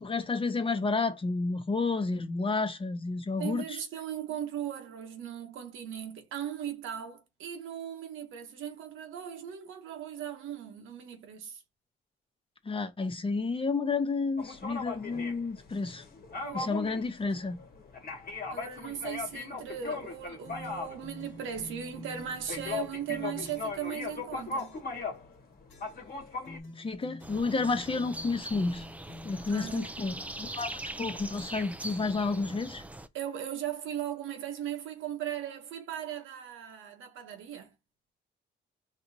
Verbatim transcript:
O resto às vezes é mais barato, o arroz e as bolachas e os Tem vezes iogurtes. que eu encontro o arroz no continente a um e tal e no mini preço já encontro a dois, não encontro arroz a um no mini preço. Ah, isso aí é uma grande subida de, de preço. Isso é uma grande diferença. Agora não sei se entre o, o mini preço e o Intermarché, o Intermarché fica mais em conta. Fica? No Intermarché eu não conheço muito. Eu conheço muito pouco. Muito pouco, não sei, tu vais lá algumas vezes? Eu, eu já fui lá algumas vezes, mas fui comprar, fui para a área da, da padaria.